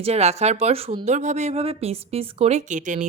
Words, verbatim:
যে রাখার পর সুন্দরভাবে এভাবে পিস পিস করে কেটে নিতে